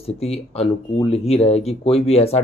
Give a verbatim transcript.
स्थिति अनुकूल ही रहेगी। कोई भी ऐसा